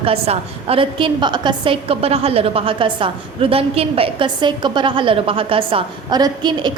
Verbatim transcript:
kasa aratkin ba kasay kabaraha laro bahakasa rudankin ba kasay kabaraha laro bahakasa aratkin